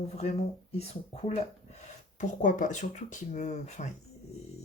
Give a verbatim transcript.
Vraiment, ils sont cool. Pourquoi pas? Surtout qu'ils me... Enfin,